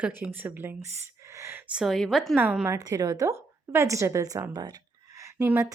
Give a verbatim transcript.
Cooking siblings. So ಇವತ್ತು ನಾವು ಮಾಡ್ತಿರೋದು ವೆಜಿಟೇಬಲ್ ಸಾಂಬಾರು. ನಿಮ್ಮ ಹತ್ರ